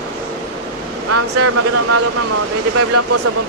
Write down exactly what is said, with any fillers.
Ma'am, sir, magandang umaga, ma'am. twenty-five lang po sa